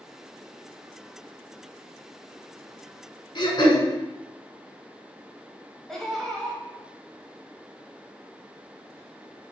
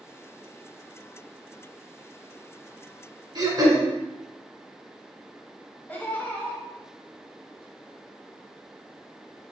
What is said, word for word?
(no speech)